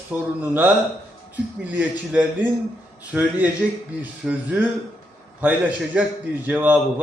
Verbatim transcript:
sorununa Türk milliyetçilerinin söyleyecek bir sözü, paylaşacak bir cevabı var.